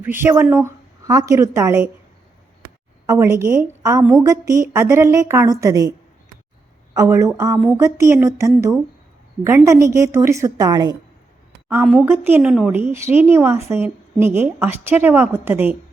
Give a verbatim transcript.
ವಿಷವನ್ನು ಹಾಕಿರುತ್ತಾಳೆ. ಅವಳಿಗೆ ಆ ಮೂಗತ್ತಿ ಅದರಲ್ಲೇ ಕಾಣುತ್ತದೆ. ಅವಳು ಆ ಮೂಗತ್ತಿಯನ್ನು ತಂದು ಗಂಡನಿಗೆ ತೋರಿಸುತ್ತಾಳೆ. ಆ ಮೂಗತ್ತಿಯನ್ನು ನೋಡಿ ಶ್ರೀನಿವಾಸನಿಗೆ ಆಶ್ಚರ್ಯವಾಗುತ್ತದೆ.